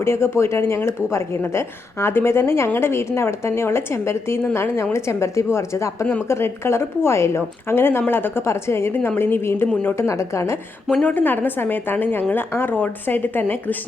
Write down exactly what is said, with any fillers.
അവിടെയൊക്കെ പോയിട്ടാണ് ഞങ്ങൾ പൂ പറിക്കുന്നത്. ആദ്യമേ തന്നെ ഞങ്ങളുടെ വീടിൻ്റെ അവിടെ തന്നെയുള്ള ചെമ്പരത്തിയിൽ നിന്നാണ് ഞങ്ങൾ ചെമ്പരത്തി പൂ പറിച്ചത്. അപ്പം നമുക്ക് റെഡ് കളർ പൂവായല്ലോ. അങ്ങനെ നമ്മൾ അതൊക്കെ പറിച്ച് കഴിഞ്ഞിട്ട് നമ്മളിനി വീണ്ടും മുന്നോട്ട് നടക്കുകയാണ്. മുന്നോട്ട് നടന്ന സമയത്താണ് ഞങ്ങൾ ആ റോഡ് സൈഡിൽ തന്നെ കൃഷ്ണ